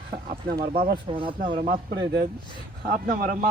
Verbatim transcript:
আপনি আমার বাবার সমান, আপনি আমার মাফ করে দেন, আপনি আমার